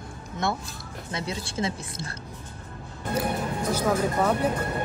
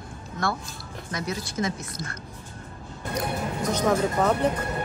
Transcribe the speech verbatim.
но на бирочке написано. Зашла в Republic.